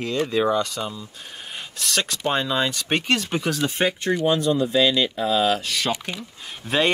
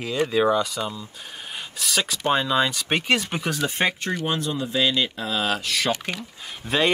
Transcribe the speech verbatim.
Here there are some six by nine speakers because the factory ones on the Vanet are shocking. They